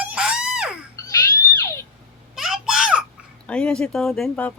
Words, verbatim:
Ayun na si Toden, Papa.